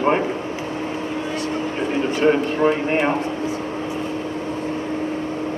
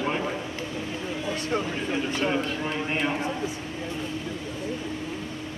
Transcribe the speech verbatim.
Into turn three now.